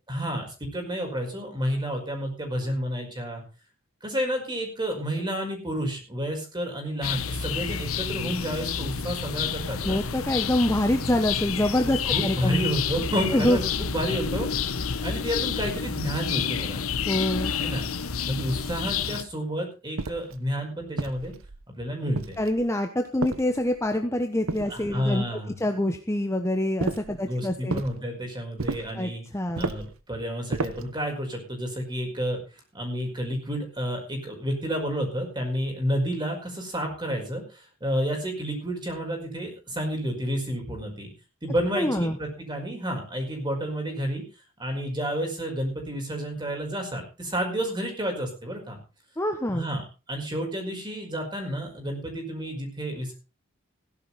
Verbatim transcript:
हां, स्पीकर नाही वापरायचो. महिला होत्या, मग त्या भजन म्हणायच्या. कसं आहे ना, की एक अ, महिला आणि पुरुष, वयस्कर आणि लहान हे सगळेजण एकत्र होऊन ज्यावेळेस तो उत्सव साजरा करतात ना, मग तर काय एकदम भारीच झालं असेल. जबरदस्त खूप कार्यक्रम. भारी होतं. हो, खरंच खूप भारी होतं आणि त्यातून काहीतरी ज्ञान मिळतं बघा, हो. आहे ना. म्हणजे उत्साहाच्या सोबत एक अ, ज्ञान पण त्याच्यामध्ये आपल्याला मिळते. कारण की नाटक तुम्ही ते सगळे पारंपरिक घेतले असेल, हां. गणपतीच्या गोष्टी वगैरे असं कदाचित गोष्टी असेल. पण होत्या त्याच्यामध्ये आणि अ, अच्छा. पर्यावरणासाठी आपण काय करू शकतो, जसं की एक अ, आम्ही एक लिक्विड अ, एक व्यक्तीला बोलावलं होतं. त्यांनी नदीला कसं साफ करायचं अ, याचं एक लिक्विडची आम्हाला तिथे सांगितली होती रेसिपी पूर्ण ती. ती बनवायची अच्छा. प्रत्येकाने हां, एक एक बॉटलमध्ये घरी आणि ज्यावेळेस गणपती विसर्जन करायला जासाल, ते सात दिवस घरीच ठेवायचं असते बरं का. हां, हां. हां आणि शेवटच्या दिवशी जाताना गणपती तुम्ही जिथे विस